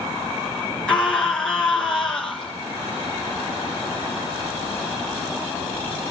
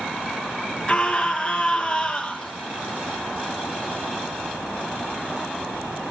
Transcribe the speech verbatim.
(no speech)